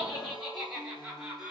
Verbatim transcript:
(no speech)